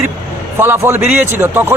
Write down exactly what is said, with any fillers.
ফলাফল বেরিয়েছিল তখন